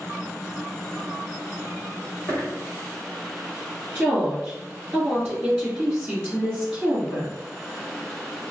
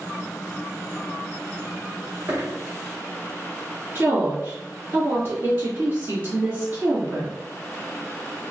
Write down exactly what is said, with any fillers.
George, I want to introduce you to Miss Kilburn.